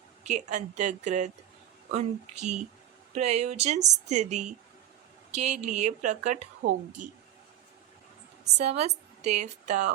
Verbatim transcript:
के अंतर्गत उनकी प्रयोजन स्थिति के लिए प्रकट होगी। समस्त देवता